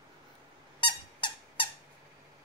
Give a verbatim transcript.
(no speech)